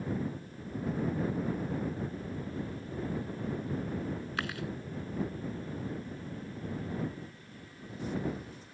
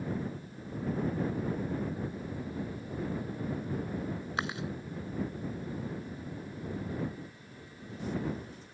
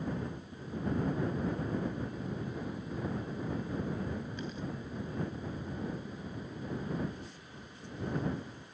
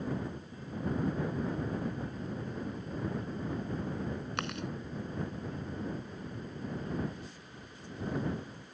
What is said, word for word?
(no speech)